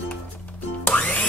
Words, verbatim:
(no speech)